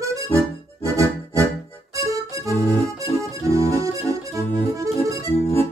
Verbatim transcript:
(no speech)